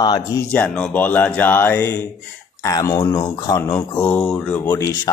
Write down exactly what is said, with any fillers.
আজই যেন বলা যায় এমন ঘন ঘোর বরিশাল।